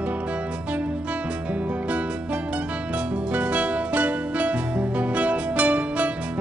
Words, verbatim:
(no speech)